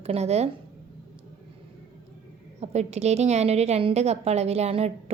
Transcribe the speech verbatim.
വെക്കുന്നത്. അപ്പോൾ ഇഡ്ഡലിയിൽ ഞാനൊരു രണ്ട് കപ്പ് അളവിലാണ് ഇട്ട്